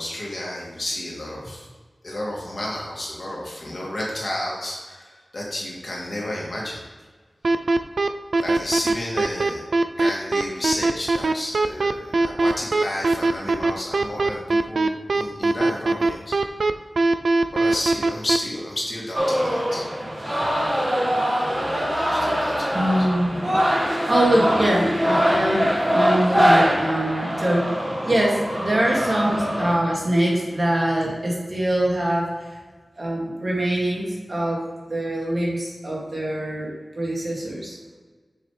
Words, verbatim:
Australia, you see a lot of a lot of mammals, a lot of you know reptiles that you can never imagine. That is even uh, kind of research that uh, aquatic life and animals are more than people in, in that environment. But I see, I'm still, I'm still doubting it. Oh look, yeah. Um, um, so yes, there are some uh, snakes that still have um, remainings of the limbs of their predecessors.